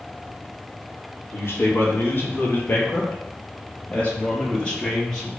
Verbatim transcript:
Will you stay by the news until it is bankrupt? Asked Norman with a strange